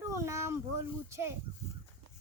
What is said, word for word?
મોટું નામ ભોલું છે.